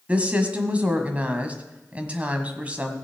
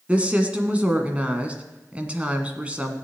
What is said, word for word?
This system was organized, and times were some